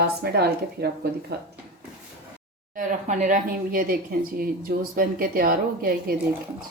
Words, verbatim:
Glass में डाल के फिर आपको दिखाती हूँ। रहमान रहीम, ये देखें जी जूस बन के तैयार हो गया। ये देखें जी।